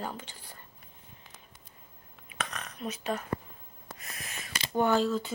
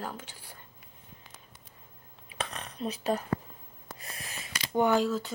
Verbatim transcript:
안 붙였어요. 멋있다. 와, 이거 두